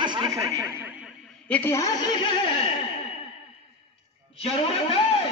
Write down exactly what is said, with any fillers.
लिख रहे हैं, इतिहास लिख रहे हैं। जरूरत है